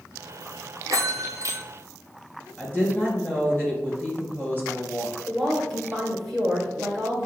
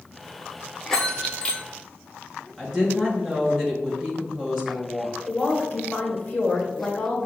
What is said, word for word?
I did not know that it would decompose when I walked. The wall that can find the fjord, like all